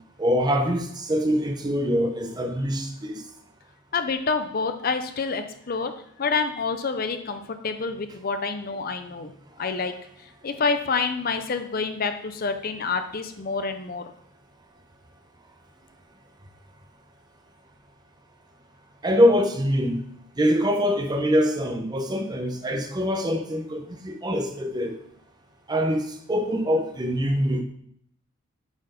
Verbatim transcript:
or have you settled into your established space? A bit of both. I still explore, but I'm also very comfortable with what I know I know. I like. If I find myself going back to certain artists more and more. I know what you mean. There's a comfort in familiar sound, but sometimes I discover something completely unexpected and it's opened up a new